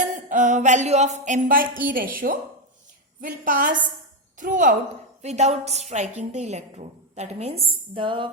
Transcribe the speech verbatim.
uh, value of m by e ratio will pass throughout without striking the electrode. That means the